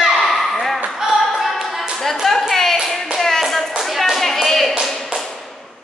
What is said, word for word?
Yeah. That's okay.